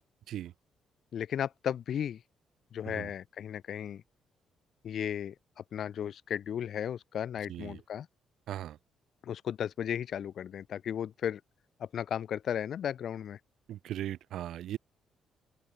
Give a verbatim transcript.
जी। लेकिन आप तब भी जो है हुँ, कहीं न कहीं ये अपना जो शेड्यूल है उसका नाइट जी। मोड का, हाँ, हाँ। उसको दस बजे ही चालू कर दें ताकि वो फिर अपना काम करता रहे ना बैकग्राउंड में। ग्रेट हाँ, ये